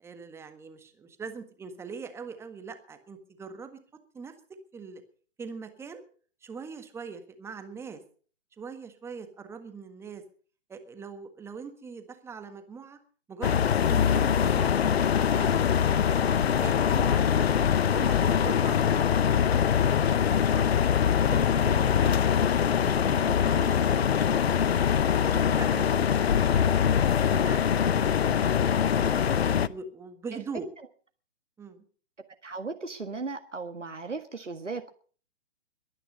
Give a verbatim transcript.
ال يعني مش مش لازم تبقي مثالية أوي، أوي لأ، أنتِ جرّبي تحطّي نَفْسِك في ال في المكان شوية، شوية ف مع الناس، شوية، شوية تقرّبي من الناس، آآ لو لو أنتِ داخلة على مجموعة مجرّد و وبهدوء. الفكرة إمم. ما اتعودتش إن أنا أو ما عرفتش إزاي